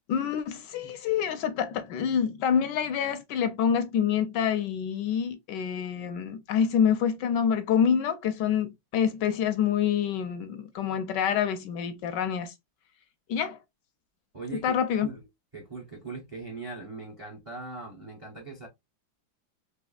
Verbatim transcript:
Mm, sí, sí, o sea, ta- ta- l- también la idea es que le pongas pimienta y, em, ay, se me fue este nombre, comino, que son especias muy mm, como entre árabes y mediterráneas. Y ya, Oye, está qué rápido. cool, qué cool, qué cool, es que genial. Me encanta, me encanta que sea.